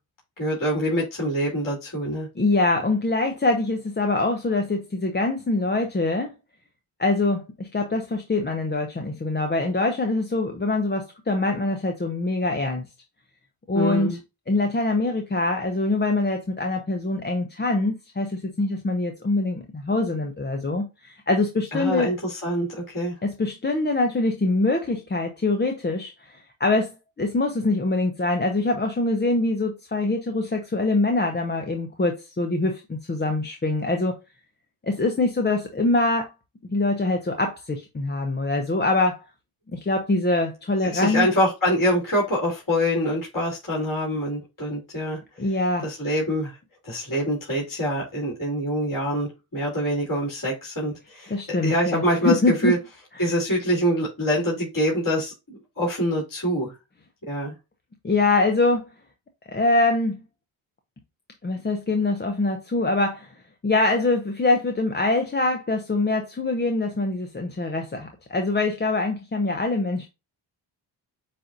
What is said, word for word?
Gehört irgendwie mit zum Leben dazu, ne? Ja, und gleichzeitig ist es aber auch so, dass jetzt diese ganzen Leute also, ich glaube, das versteht man in Deutschland nicht so genau, weil in Deutschland ist es so, wenn man so was tut, dann meint man das halt so mega ernst. Und Mhm. in Lateinamerika also, nur weil man da jetzt mit einer Person eng tanzt, heißt das jetzt nicht, dass man die jetzt unbedingt mit nach Hause nimmt oder so. Also, es Ah, bestünde interessant, okay. es bestünde natürlich die Möglichkeit, theoretisch, aber es es muss es nicht unbedingt sein. Also, ich habe auch schon gesehen, wie so zwei heterosexuelle Männer da mal eben kurz so die Hüften zusammenschwingen. Also, es ist nicht so, dass immer die Leute halt so Absichten haben oder so, aber ich glaube, diese Sich Toleranz einfach an ihrem Körper erfreuen und Spaß dran haben und und ja, ja, das Leben das Leben dreht sich ja in in jungen Jahren mehr oder weniger um Sex und, das äh, ja, stimmt, ich habe ja. manchmal das Gefühl, diese südlichen L Länder, die geben das offener zu. Ja. Ja, also, ähm was heißt, geben das offener zu? Aber ja, also vielleicht wird im Alltag das so mehr zugegeben, dass man dieses Interesse hat. Also, weil ich glaube, eigentlich haben ja alle Menschen